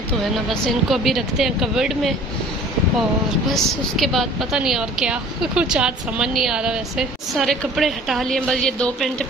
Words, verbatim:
तो है ना बस इनको अभी रखते हैं कवर्ड में और बस उसके बाद पता नहीं और क्या कुछ आज समझ नहीं आ रहा। वैसे सारे कपड़े हटा लिए, बस ये दो पैंट